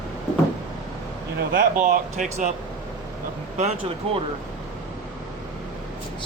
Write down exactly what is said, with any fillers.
you know, that block takes up a bunch of the quarter.